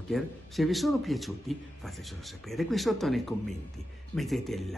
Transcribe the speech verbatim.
Se vi sono piaciuti, fatecelo sapere qui sotto nei commenti, mettete il